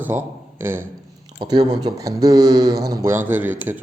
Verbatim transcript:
그래서 예, 어떻게 보면 좀 반등하는 모양새를 이렇게 좀